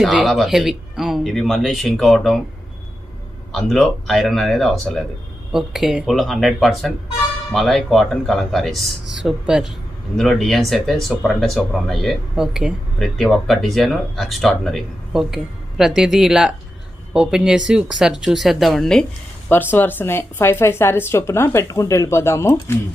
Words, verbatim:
చాలా హెవీ. ఇవి మళ్ళీ షింక్ అవటం, అందులో ఐరన్ అనేది అవసరం లేదు. Okay, full hundred percent malai cotton kalamkaris. Super. ఇందులో డిజైన్స్ అయితే సూపర్ అంటే సూపర్ ఉన్నాయి. ఓకే, ప్రతి ఒక్క డిజైన్ ఎక్స్ట్రాడినరీ. ఓకే, ప్రతిదీ ఇలా ఓపెన్ చేసి ఒకసారి చూసేద్దామండి. వరుస వరుసనే ఫైవ్ ఫైవ్ శారీస్ చొప్పున పెట్టుకుంటూ వెళ్ళిపోదాము.